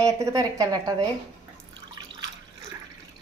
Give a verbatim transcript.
ഏത്തക്ക് തിരക്കല്ല കേട്ടത്.